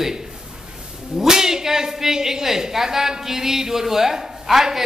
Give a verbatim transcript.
We can speak English. Kanan, kiri, dua-dua. I can